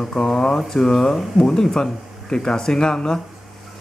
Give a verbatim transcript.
Nó có chứa bốn thành phần, kể cả xê ngang nữa.